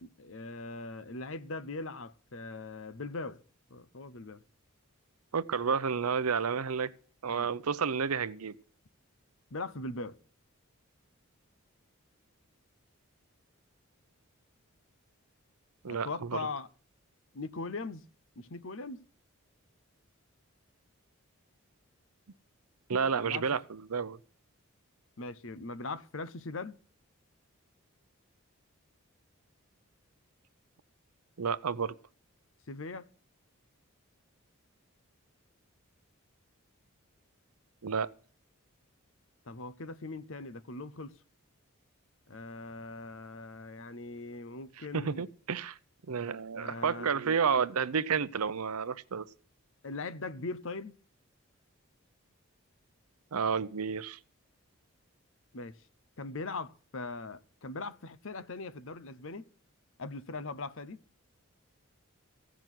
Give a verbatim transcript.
آه، اللعيب ده بيلعب في بلباو. هو بلباو. فكر بقى في النوادي على مهلك، اه. وما توصل للنادي هتجيب. بيلعب في بلباو. لا برضه. اتوقع نيكو ويليامز. مش نيكو ويليامز. لا لا ما مش بيلعبش بيلعب في- في الباب. ماشي، ما بيلعبش في ريال سوسيداد. لا برضه. سيفيا. لا. طب هو كده في مين تاني؟ ده كلهم خلصوا. آه يعني ممكن. لا. فكر آه فيه وهديك انت لو ما عرفتش بس. اللعيب ده كبير طيب. اه كبير. ماشي، كان بيلعب في كان بيلعب في فرقة تانية في الدوري الأسباني قبل الفرقة اللي هو بيلعب فيها دي.